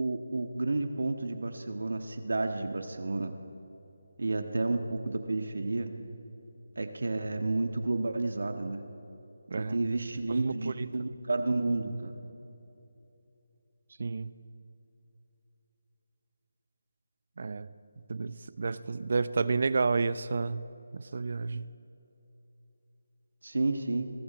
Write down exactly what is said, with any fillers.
O, o grande ponto de Barcelona, a cidade de Barcelona, e até um pouco da periferia, é que é muito globalizada, né? Então É, tem investimento de cosmopolita. todo lugar do mundo, cara. Sim. É, deve, deve deve estar bem legal aí essa, essa viagem. Sim, sim.